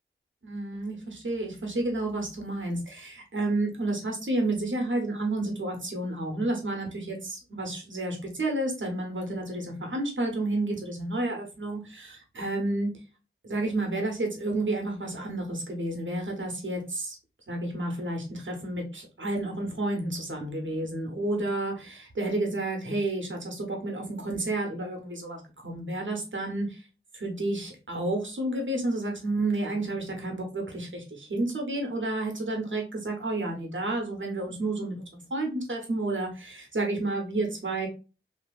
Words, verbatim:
Mhm, ich verstehe ich verstehe genau, was du meinst. Ähm, und das hast du ja mit Sicherheit in anderen Situationen auch, ne? Das war natürlich jetzt was sch sehr Spezielles. Dein Mann wollte da zu dieser Veranstaltung hingehen, zu dieser Neueröffnung. Ähm, Sage ich mal, wäre das jetzt irgendwie einfach was anderes gewesen? Wäre das jetzt, sage ich mal, vielleicht ein Treffen mit allen euren Freunden zusammen gewesen? Oder der hätte gesagt: „Hey Schatz, hast du Bock mit auf ein Konzert?“ oder irgendwie sowas gekommen. Wäre das dann für dich auch so gewesen, dass du sagst: „Hm, ne, eigentlich habe ich da keinen Bock, wirklich richtig hinzugehen?“ Oder hättest du dann direkt gesagt: „Oh ja, ne, da so wenn wir uns nur so mit unseren Freunden treffen oder, sage ich mal, wir zwei